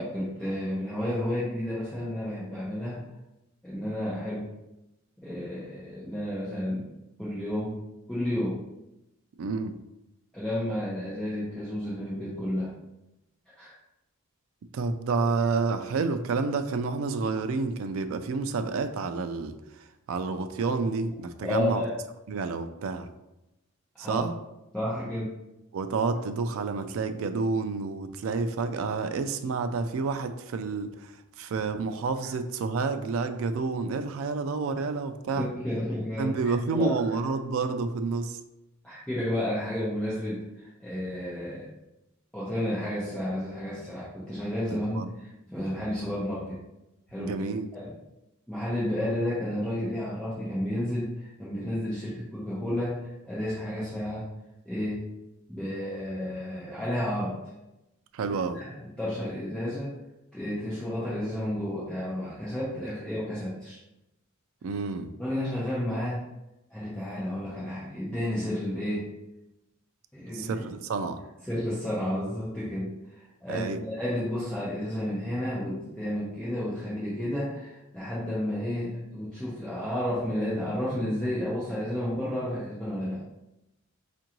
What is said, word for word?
كنت من هواية هواية جديدة مثلا إن أنا بحب أعملها، إن أنا أحب آه، إن أنا مثلا كل يوم كل يوم أجمع الأزايز الجازوز اللي في البيت كلها. طب ده حلو الكلام ده. كان واحنا صغيرين كان بيبقى فيه مسابقات على ال... على الغطيان دي انك تجمع اه، بيتزا ولا وبتاع، حصل، صح؟ صح كده. وتقعد تدوخ على ما تلاقي الجدون، وتلاقي فجأة اسمع ده في واحد في ال... في محافظة سوهاج لقى الجدون، الحق يلا دور يلا وبتاع. كده كان بجد. بيبقى فيه لا، مغامرات برضه في النص. أحكي لك بقى على حاجة بمناسبة آه، وطننا حاجة الساعة مثلا حاجة الساعة كنت شغال زمان في محل سوبر ماركت. حلو الكلام. جميل. محل البقالة ده كان الراجل ايه عرفني، كان بينزل كان بتنزل شركة كوكاكولا ازايز حاجة ساعة ايه ب... عليها عرض. حلو أوي. تطرشق الازازة، ت- تشوف غطا الازازة من جوه، ك- كسبت ايه ما كسبتش. امم. الراجل ده شغال معاه، قال لي تعالى اقول لك على حاجة، اداني سر الايه سر الصنعة. سر الصنعة بالظبط كده. قال أيوة. قال لي تبص على الازازة من هنا وتعمل كده وتخلي كده لحد اما ايه وتشوف، اعرف من عرفني ازاي ابص على الازازة من بره اعرف هي كسبانة ولا لا.